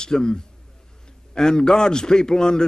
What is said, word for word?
them. And God's people understand